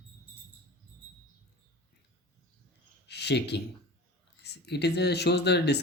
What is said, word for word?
shaking. It is a shows the